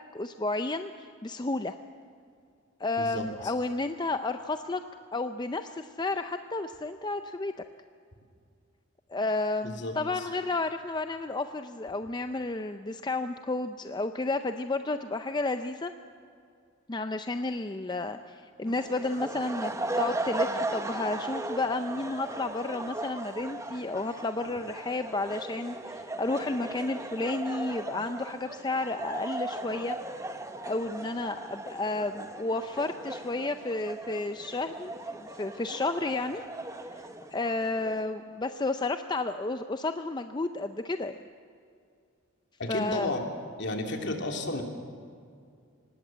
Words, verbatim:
اسبوعيا بسهوله، بالظبط. او ان انت ارخص لك او بنفس السعر حتى بس انت قاعد في بيتك. طبعا بالظبط. غير لو عرفنا بقى نعمل اوفرز او نعمل ديسكاونت كود او كده، فدي برضو هتبقى حاجة لذيذة علشان الناس بدل مثلا ما تقعد تلف طب هشوف بقى منين هطلع بره مثلا مدينتي او هطلع بره الرحاب علشان اروح المكان الفلاني يبقى عنده حاجة بسعر اقل شوية، او ان انا ابقى وفرت شوية في في الشهر في, في الشهر يعني، أه بس وصرفت على قصادها مجهود قد كده يعني. اكيد طبعا، يعني فكره اصلا